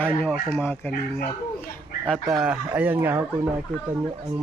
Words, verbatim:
nyo ako mga kalingap. At uh, ayan nga ho, kung nakita nyo ang